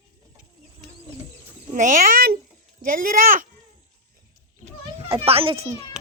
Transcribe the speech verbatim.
నయాన్ జల్దీ రా. అది పాన్ తెచ్చింది.